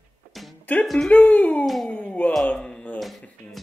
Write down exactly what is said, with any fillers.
The blue one.